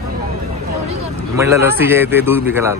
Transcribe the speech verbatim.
म्हणलं लस्सीच्या इथे दूध विकायला आलो.